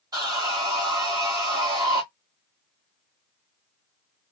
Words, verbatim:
(no speech)